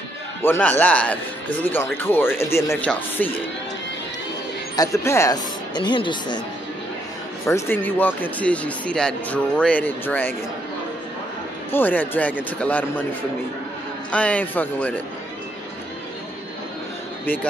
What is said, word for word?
Well, not live, because we're going to record and then let y'all see it. At the pass in Henderson, first thing you walk into is you see that dreaded dragon. Boy, that dragon took a lot of money from me. I ain't fucking with it. Big guy.